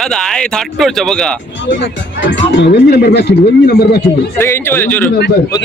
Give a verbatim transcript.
दादा आहे थाटूरचं बघा. नंबर बाकी नंबर बाकी